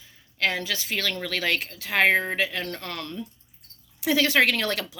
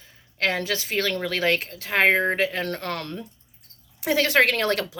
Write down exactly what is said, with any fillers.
and just feeling really like tired, and um I think I started getting a, like a